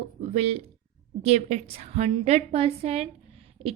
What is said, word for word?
will give its one hundred percent.